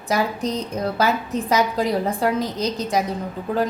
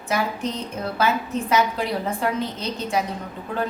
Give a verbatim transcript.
ચારથી પાંચથી સાત કળીઓ લસણની, એક ઇંચ આદુનો ટુકડો